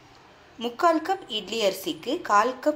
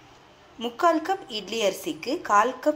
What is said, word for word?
முக்கால் கப் இட்லி அரிசிக்கு கால் கப்